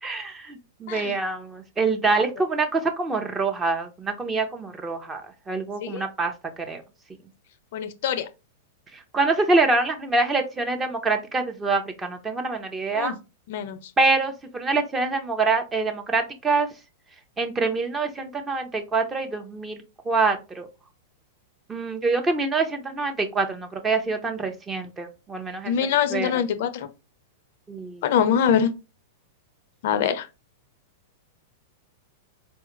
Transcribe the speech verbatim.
Veamos. El dal es como una cosa como roja, una comida como roja, algo como ¿Sí? una pasta, creo, sí. Bueno, historia. ¿Cuándo se celebraron las primeras elecciones democráticas de Sudáfrica? No tengo la menor Uh, idea, menos. pero si fueron elecciones demogra- eh, democráticas entre mil novecientos noventa y cuatro y dos mil cuatro. Mm, yo digo que mil novecientos noventa y cuatro, no creo que haya sido tan reciente, o al menos eso mil novecientos espero. noventa y cuatro. Y Bueno, vamos a ver. A ver.